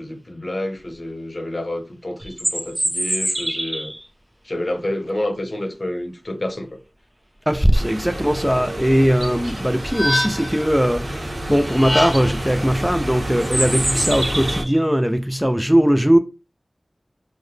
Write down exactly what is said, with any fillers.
Je faisais plus de blagues, je faisais, j'avais l'air euh, tout le temps triste, tout le temps fatigué, je faisais, euh, j'avais l'impr- vraiment l'impression d'être euh, une toute autre personne, quoi. Ah, c'est exactement ça. Et euh, bah, le pire aussi, c'est que, euh, bon, pour ma part, euh, j'étais avec ma femme, donc euh, elle a vécu ça au quotidien, elle a vécu ça au jour le jour.